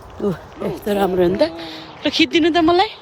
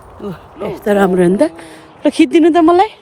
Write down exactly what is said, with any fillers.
ऊ यस्तो राम्रो हो नि त र खिचिदिनु त मलाई